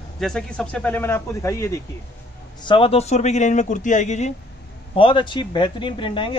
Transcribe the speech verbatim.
जैसे कि सबसे पहले मैंने आपको दिखाई, ये देखिए सवा दो सौ रुपए की रेंज में कुर्ती आएगी जी। बहुत अच्छी बेहतरीन प्रिंट आएंगे।